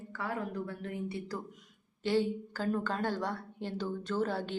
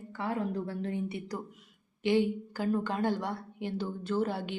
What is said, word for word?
ಕಾರೊಂದು ಬಂದು ನಿಂತಿತ್ತು. ಏಯ್, ಕಣ್ಣು ಕಾಣಲ್ವಾ ಎಂದು ಜೋರಾಗಿ